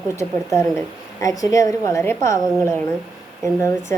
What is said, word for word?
കുറ്റപ്പെടുത്താറുണ്ട്. Actually അവർ വളരെ പാവങ്ങളാണ്. എന്താണെന്ന് വെച്ചാൽ